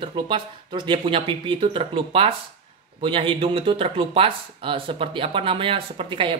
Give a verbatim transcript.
terkelupas, terus dia punya pipi itu terkelupas, punya hidung itu terkelupas, uh, seperti apa namanya, seperti kayak